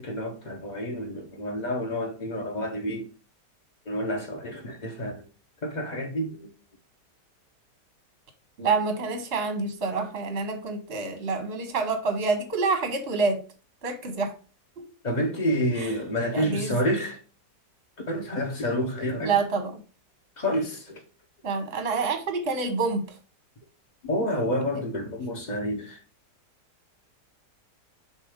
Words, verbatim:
كده وبتاع المواعين ون- ونولعه ونقعد نيجي ورا بعض بيه، ونولع صواريخ نحدفها. فاكرة الحاجات دي؟ لا، ما كانتش عندي بصراحة، يعني انا كنت لا ماليش علاقة بيها، دي كلها حاجات ولاد. ركز يا أحمد. طب انتي ما لعبتيش يعني ز- بالصواريخ؟ كنت حاجة صاروخ أي لا حاجة طبعا. خالص. لا، انا اخري كان البومب. هو هو برضه بالبص يعني.